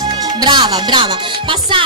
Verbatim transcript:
Brava, brava. Passate.